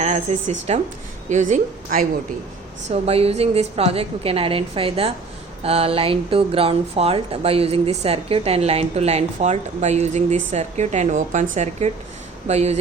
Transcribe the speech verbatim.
analysis system using I O T. So by using this project we can identify the uh, line to ground fault by using this circuit, and line to line fault by using this circuit, and open circuit by using